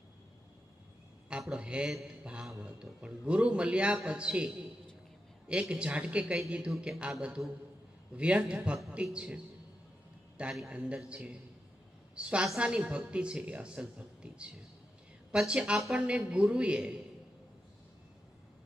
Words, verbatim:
આપણો હેત ભાવ હતો. પણ ગુરુ મળ્યા પછી એક ઝાટકે કહી દીધું કે આ બધું વ્યર્થ ભક્તિ છે, તારી અંદર છે શ્વાસાની ભક્તિ છે, એ અસલ ભક્તિ છે. પછી આપણને ગુરુએ